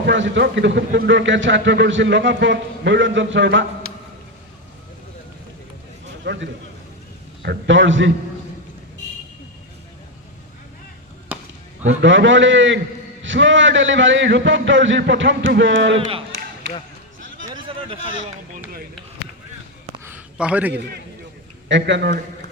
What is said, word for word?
পৰাজিত, কিন্তু খুব সুন্দৰ কেটচ আয়ত্ব কৰিছিল লং আপত ময়ূৰঞ্জন শৰ্মা। দৰ্জি সুন্দৰ বলিং, শ্লোৱাৰ ডেলিভাৰী ৰূপক দৰ্জিৰ প্ৰথমটো বল। পাহৰি থাকিলো এক ৰানৰ